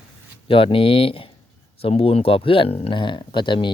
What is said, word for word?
ยอดนี้สมบูรณ์กว่าเพื่อนนะฮะก็จะมี